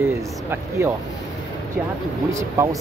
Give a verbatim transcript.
Aqui, ó, Teatro Municipal